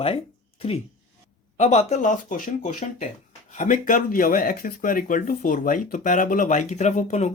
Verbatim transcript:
By three. अब आता है लास्ट क्वेश्चन, क्वेश्चन टेन। हमें कर्व दिया हुआ है x square equal to four Y, तो पैराबोला वाई की तरफ ओपन होगा